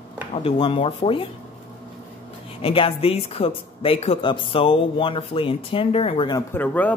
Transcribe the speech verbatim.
I'll do one more for you. And guys, these cooks, they cook up so wonderfully and tender. And we're going to put a rub